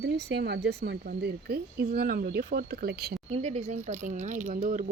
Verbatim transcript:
இதுலேயும் same adjustment வந்து இருக்குது. இதுதான் நம்மளுடைய ஃபோர்த்து கலெக்ஷன். இந்த டிசைன் பார்த்தீங்கன்னா இது வந்து ஒரு